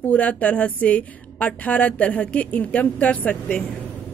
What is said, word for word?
पूरा तरह से अठारह तरह के इनकम कर सकते हैं।